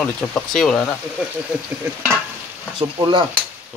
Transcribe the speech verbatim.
Lechon paksi, wala na. Sumpol na.